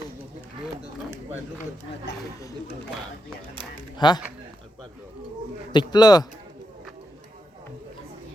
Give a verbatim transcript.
ฮะติดเปลือ